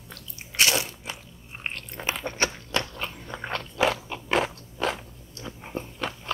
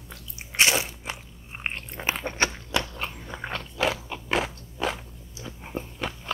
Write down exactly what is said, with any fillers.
(no speech)